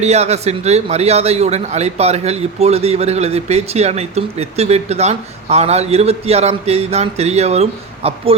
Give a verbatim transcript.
நேரடியாக சென்று மரியாதையுடன் அழைப்பார்கள். இப்பொழுது இவர்களது பேச்சு அனைத்தும் வெத்து வேட்டுதான். ஆனால் இருபத்தி ஆறாம் தேதி தான் தெரிய வரும். அப்பொழுது